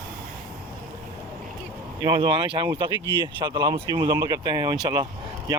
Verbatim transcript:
इमाम ज़माना शाह मुस्तक़ी की है। इंशाअल्लाह हम उसकी मुज़म्मत करते हैं और इंशाअल्लाह